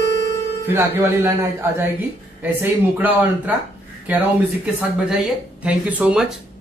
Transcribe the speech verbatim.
फिर आगे वाली लाइन आ जाएगी। ऐसे ही मुकड़ा और अंतरा कैरम म्यूजिक के साथ बजाइए। Thank you so much.